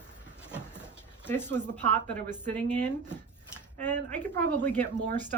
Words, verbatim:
This was the pot that it was sitting in, and I could probably get more stuff